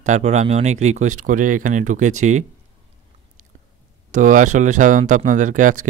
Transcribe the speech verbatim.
তারপর আমি অনেক রিকোয়েস্ট করে এখানে ঢুকেছি। তো আসলে সাধারণত আপনাদেরকে আজকে